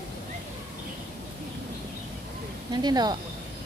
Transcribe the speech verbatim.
Nanti dok.